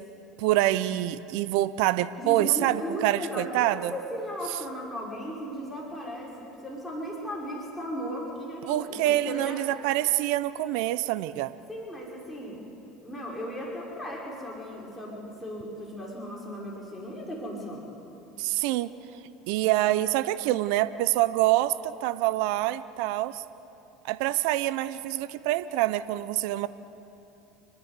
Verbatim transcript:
por aí e voltar depois, sabe? Com cara de coitado. Esse relaciona com alguém que desaparece. Você não sabe nem se tá vivo, se tá morto, o que que Porque acontece. ele Eu não ia. desaparecia no começo, amiga. Sim, mas assim, meu, eu ia ter um treco se alguém, se eu, se eu, se eu tivesse um relacionamento assim, não ia ter condição. Sim. E aí, só que aquilo, né? A pessoa gosta, tava lá e tal. Aí pra sair é mais difícil do que pra entrar, né? Quando você vê uma